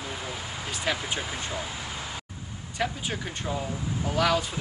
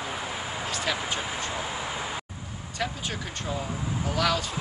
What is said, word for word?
removal is temperature control. Temperature control allows for the